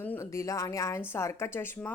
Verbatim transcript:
दिला आणि आयन सारखा चष्मा